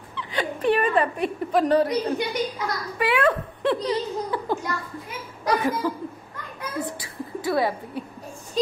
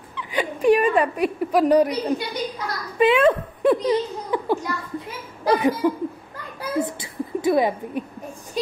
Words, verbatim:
Pew tapi for no reason. Pew. He's too happy.